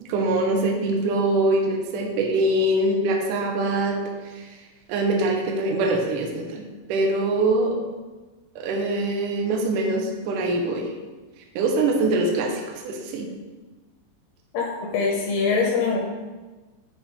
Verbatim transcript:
como, no sé, Pink Floyd, Led Zeppelin, Black Sabbath, eh, Metallica también, bueno, eso ya es metal, pero eh, más o menos por ahí voy. Me gustan bastante los clásicos, eso sí. Ok, si eres un